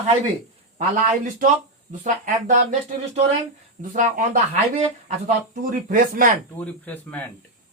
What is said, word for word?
highway, पहला I will stop, दूसरा at the next restaurant, दूसरा ऑन द हाईवे, और चौथा टू रिफ्रेशमेंट, टू रिफ्रेशमेंट